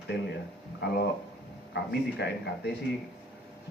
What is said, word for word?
detail ya. Kalau kami di K N K T sih